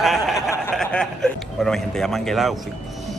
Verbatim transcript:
Bueno, mi gente, ya mangué el outfit.